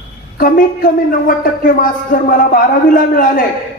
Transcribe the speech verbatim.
कमीत कमी नव्वद टक्के मार्क्स जर मला बारावीला मिळाले